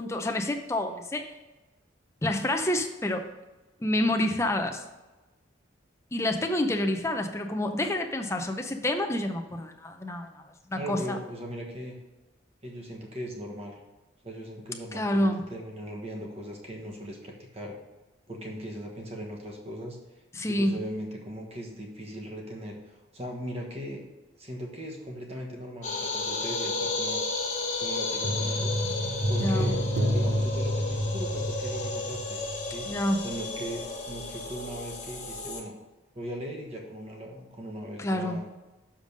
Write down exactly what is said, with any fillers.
O sea, me sé todo, me sé las frases, pero memorizadas. Y las tengo interiorizadas, pero como deje de pensar sobre ese tema, yo ya no me acuerdo de nada, de nada, de nada. Es una claro, cosa... O sea, mira que yo siento que es normal. O sea, yo siento que es normal claro. que terminan olvidando cosas que no sueles practicar porque empiezas a pensar en otras cosas. Sí. Y pues obviamente como que es difícil retener. O sea, mira que siento que es completamente normal. O sea, como, como no porque, no. digamos, yo te lo porque lo notaste, ¿sí? No. O sea, no es que, no es que fue una vez que dijiste, bueno, lo voy a leer y ya con una, con una vez. Claro.